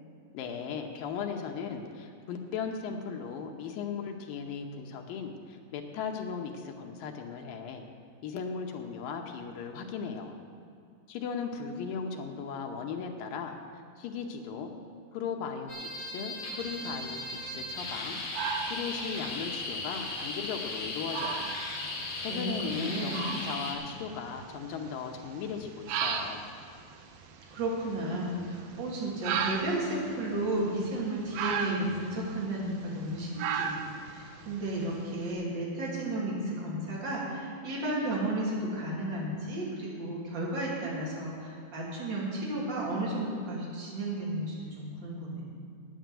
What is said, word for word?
네, 병원에서는 분변 샘플로 미생물 디엔에이 분석인 메타지노믹스 검사 등을 해 미생물 종류와 비율을 확인해요. 치료는 불균형 정도와 원인에 따라 식이지도, 프로바이오틱스, 프리바이오틱스 처방, 치료시 약물 치료가 단계적으로 이루어져요. 최근에는 이런 검사와 치료가 점점 더 정밀해지고 있어요. 그렇구나. 어, 진짜 배변 샘플로 미생물 디엔에이를 분석한다니까 너무 신기해. 근데 이렇게 메타지노믹스 검사가 일반 병원에서도 가능한지, 그리고 결과에 따라서 맞춤형 치료가 어느 정도까지 진행되는지도 좀 궁금해.